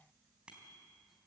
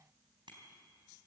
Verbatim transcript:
(no speech)